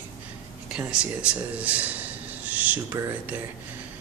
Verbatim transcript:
You kind of see it says super right there.